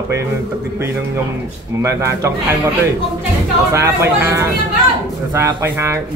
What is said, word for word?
ពេលទីពីរនឹងខ្ញុំមិនមែនថាចង់ថែមគាត់ទេដោយសារបញ្ហាដោយសារបញ្ហា